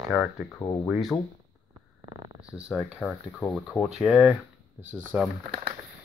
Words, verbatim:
character called Weasel. This is a character called the Courtier. This is um,